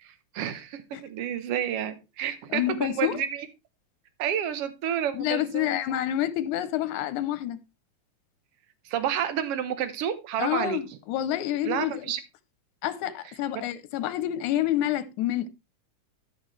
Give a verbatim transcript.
دي ازاي يعني؟ ام امال دي كلثوم. مين؟ ايوه شطوره ام لا بس كلثوم دي. معلوماتك بقى، صباح اقدم واحده. صباح اقدم من ام كلثوم؟ حرام اه عليكي. والله يا لا بنتي. مفيش. اصلا صب... ما- صباح دي من ايام الملك، من